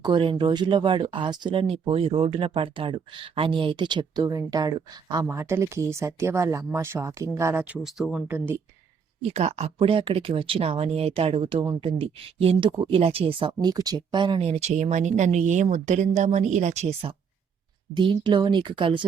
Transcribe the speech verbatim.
ఇంకో రెండు రోజుల్లో వాడు ఆస్తులన్నీ పోయి రోడ్డున పడతాడు అని అయితే చెప్తూ వింటాడు. ఆ మాటలకి సత్య వాళ్ళ అమ్మ షాకింగ్గా అలా చూస్తూ ఉంటుంది. ఇక అప్పుడే అక్కడికి వచ్చిన అవని అయితే అడుగుతూ ఉంటుంది, ఎందుకు ఇలా చేశావు? నీకు చెప్పాను నేను చేయమని, నన్ను ఏం ఉద్ధరిందామని ఇలా చేశావు? దీంట్లో నీకు కలిసి